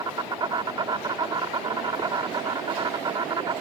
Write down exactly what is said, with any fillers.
(no speech)